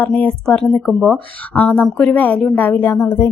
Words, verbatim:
പറഞ്ഞ് യെസ് പറഞ്ഞ് നിൽക്കുമ്പോൾ നമുക്കൊരു വാല്യൂ ഉണ്ടാവില്ല എന്നുള്ളത്